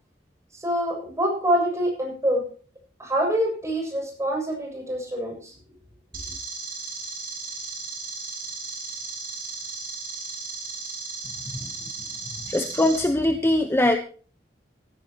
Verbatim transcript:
So, work quality improved. How do you teach responsibility to students? Responsibility like